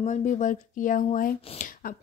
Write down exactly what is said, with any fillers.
भी वर्क किया हुआ है। आप